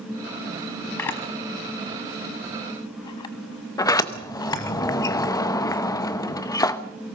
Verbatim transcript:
(no speech)